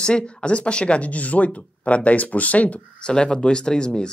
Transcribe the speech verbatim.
Você, às vezes para chegar de dezoito por cento para dez por cento, você leva dois, três meses.